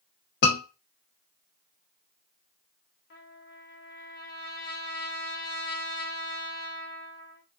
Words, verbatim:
(no speech)